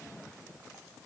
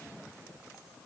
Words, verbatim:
(no speech)